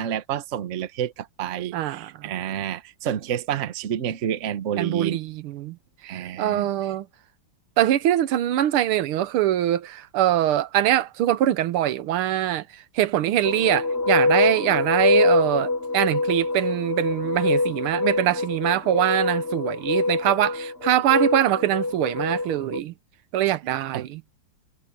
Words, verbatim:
แล้วก็ส่งเนรเทศกลับไปอ่าอ่าส่วนเคสประหารชีวิตเนี่ยคือแอนโบแอนโบลีนลีนอ่เออาแต่ที่ที่ฉันมั่นใจในอย่างหนึ่งก็คือเอ่ออันเนี้ยทุกคนพูดถึงกันบ่อยว่าเหตุผลที่เฮนรี่อ่ะอยากได้อยากได้เอ่อแอนแอนคลีฟเป็นเป็นมเหสีมากเป็นเป็นราชินีมากเพราะว่านางสวยในภาพวาดภาพวาดที่วาดออกมาคือนางสวยมากเลยก็เลยอยากได้